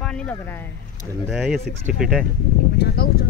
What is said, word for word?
पानी लग रहा है। गंदा है ये, सिक्सटी फीट है।